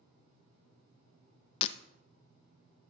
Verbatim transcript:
(no speech)